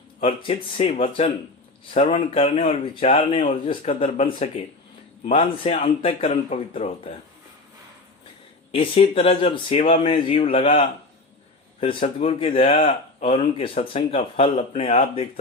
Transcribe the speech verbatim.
और चित्त से वचन श्रवण करने और विचारने और जिस कदर बन सके मन से अंतःकरण पवित्र होता है। इसी तरह जब सेवा में जीव लगा, फिर सतगुरु की दया और उनके सत्संग का फल अपने आप देखता